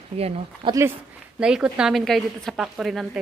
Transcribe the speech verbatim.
Ayan o. At least, naikot namin kayo dito sa factory ng